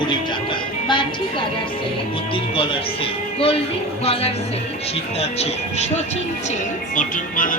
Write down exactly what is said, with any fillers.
টাকা বাটি colour set মতির গলার সেট গোল্ডেন গলার সেট সীতার চেন সচিন চেন মটন মালা